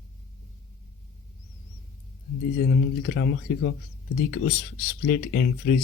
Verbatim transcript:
These are the grammar को बदी को split and freeze